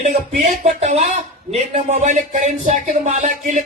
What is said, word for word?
ನಿನಗ P A ಕೊಟ್ಟವ ನಿನ್ನ mobile currency ಹಾಕಿದ ಮಾಲ ಕೀಲಿ